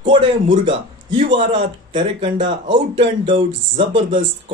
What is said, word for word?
ಕೋಡೆ ಮುರುಘಾ ಈ ವಾರ ತೆರೆ ಕಂಡ ಔಟ್ ಅಂಡ್ ಔಟ್ ಜಬರ್ದಸ್ತ್